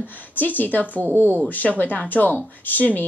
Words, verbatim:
积极的服务社会大众，市民